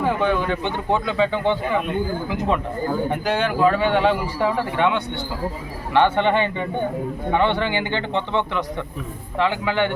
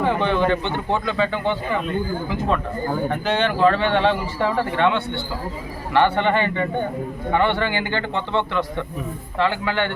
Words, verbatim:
రేపు పొద్దున కోర్టులో పెట్టడం కోసమే ఉంచుకుంటాం. అంతేగాని గోడ మీద అలా ఉంచుతామంటే అది గ్రామస్తులు ఇష్టం. నా సలహా ఏంటంటే అనవసరంగా, ఎందుకంటే కొత్త భక్తులు వస్తారు, వాళ్ళకి మళ్ళీ అది